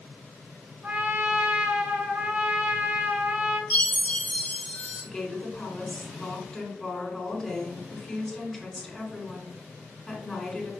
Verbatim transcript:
The gate of the palace, locked and barred all day, refused entrance to everyone. At night it